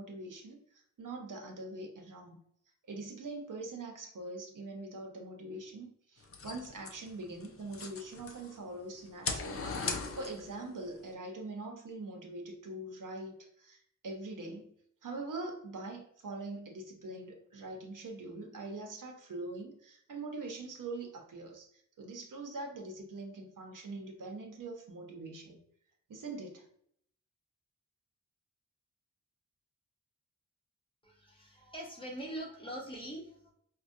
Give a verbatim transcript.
motivation, not the other way around. A disciplined person acts first, even without the motivation. Once action begins, the motivation often follows naturally. For example, a writer may not feel motivated to write every day. However, by following a disciplined writing schedule, ideas start flowing and motivation slowly appears. So, this proves that the discipline can function independently of motivation, isn't it? Yes, when we look closely,